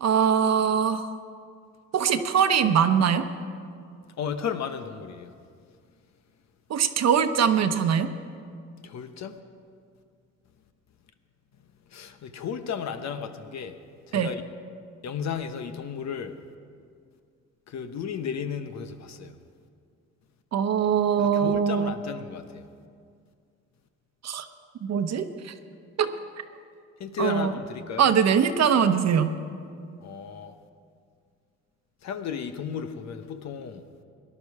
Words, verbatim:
어, 혹시 털이 많나요? 어, 털 많은 동물이에요. 혹시 겨울잠을 자나요? 겨울잠? 근데 겨울잠을 안 자는 것 같은 게 제가 네. 이 영상에서 이 동물을 그 눈이 내리는 곳에서 봤어요. 어... 겨울잠을 안 자는 것 같아요. 뭐지? 힌트 어... 하나 좀 드릴까요? 아, 네네. 힌트 하나만 주세요. 어... 사람들이 이 동물을 보면 보통